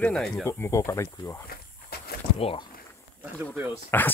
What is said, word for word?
れないじゃん。向こうから行くよ。おわ。足元よし。